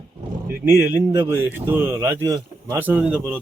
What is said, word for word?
ಈಗ ನೀರು ಎಲ್ಲಿಂದ ಎಷ್ಟು ರಾಜ್ಯ ಮಾರ್ಸದಿಂದ ಬರೋದು?